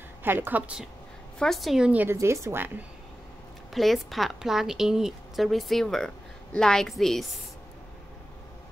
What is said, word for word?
helicopter. First, you need this one. Please plug in the receiver like this.